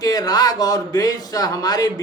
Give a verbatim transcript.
के राग और द्वेष हमारे